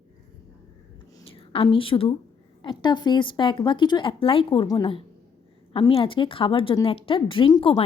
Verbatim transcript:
আমি শুধু একটা ফেস প্যাক বা কিছু অ্যাপ্লাই করব না, আমি আজকে খাবার জন্য একটা ড্রিঙ্কও বানাবো।